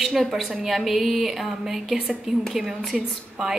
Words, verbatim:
या मेरी आ, मैं कह सकती हूँ कि मैं उनसे इंस्पायर